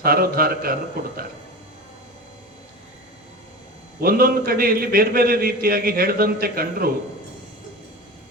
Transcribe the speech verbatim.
ಸಾರೋದ್ಧಾರಕಾರರು ಕೊಡ್ತಾರೆ. ಒಂದೊಂದು ಕಡೆಯಲ್ಲಿ ಬೇರೆ ಬೇರೆ ರೀತಿಯಾಗಿ ಹೇಳಿದಂತೆ ಕಂಡ್ರು